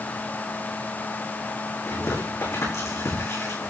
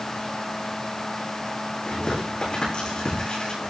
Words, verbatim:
(no speech)